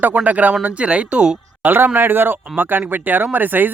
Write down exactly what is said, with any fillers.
పుట్టకొండ గ్రామం నుంచి రైతు బలరాం నాయుడు గారు అమ్మకానికి పెట్టారు. మరి సైజు